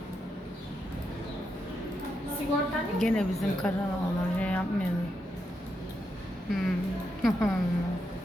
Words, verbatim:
Gene bizim Karan oğlan şey yapmayalım. Hmm.